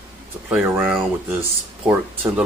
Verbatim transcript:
to play around with this pork tenderloin.